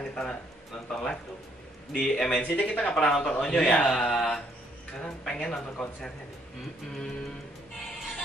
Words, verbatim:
kita nonton live tuh di M N C aja kita nggak pernah nonton Onyo ya. Karena pengen nonton konsernya deh. Mm -mm.